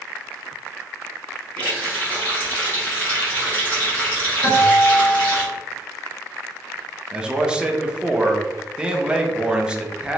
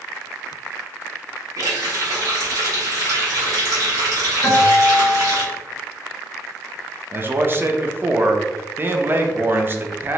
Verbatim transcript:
As I said before, them Leghorns that